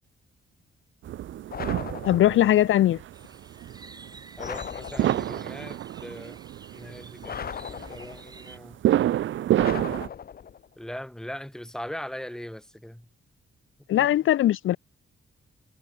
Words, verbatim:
طب روح لحاجة تانية. اروح مثلا لجماد. نادي مثلا. لا لا، انت بتصعبيه عليا ليه بس كده؟ لا انت اللي مش مركز.